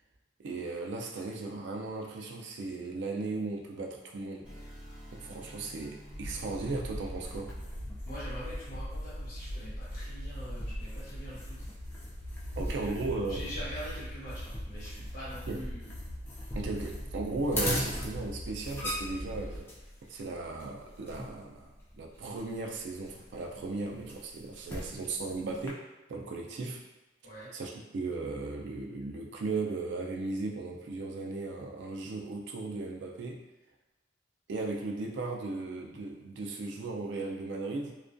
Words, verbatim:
Et euh, là, cette année, j'ai vraiment l'impression que c'est l'année où on peut battre tout le monde. Donc, franchement, c'est extraordinaire. Toi, t'en penses quoi? Moi, j'aimerais bien que tu me racontes un peu parce que je connais pas très bien, euh, je connais pas très bien le foot. Ok, en gros. Euh... J'ai j'ai regardé quelques matchs, hein, mais je suis pas non Ok, plus. ok. Ok. En gros, euh, c'est très bien, spécial parce que déjà, euh, c'est la, la, la première saison, enfin, pas la première, mais genre, c'est la, c'est la saison sans Mbappé dans le collectif. Ouais. Sachant que euh, le, le club euh, avait misé pendant plusieurs années un, un jeu autour de Mbappé. Et avec le départ de, de, de ce joueur au Real de Madrid,